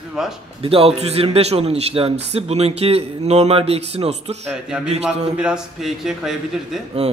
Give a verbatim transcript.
var. Bir de altı yüz yirmi beş ee, onun işlemcisi. Bununki normal bir Exynos'tur. Evet, yani büyük benim aklım ihtimal... biraz P iki'ye kayabilirdi. Evet.